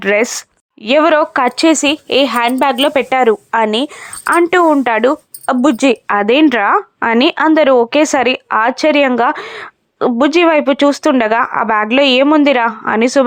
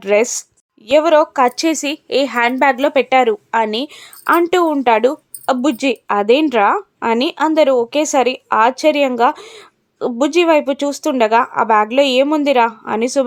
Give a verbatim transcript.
Dress ఎవరో cut చేసి ఈ హ్యాండ్ బ్యాగ్లో పెట్టారు అని అంటూ ఉంటాడు బుజ్జి. అదేంట్రా అని అందరూ ఒకేసారి ఆశ్చర్యంగా బుజ్జి వైపు చూస్తుండగా ఆ బ్యాగ్లో ఏముందిరా అని